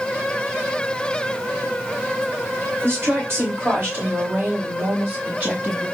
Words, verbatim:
The strike seemed crushed under a rain of enormous, objective